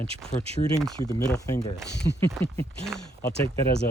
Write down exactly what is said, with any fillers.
and protruding through the middle finger. I'll take that as a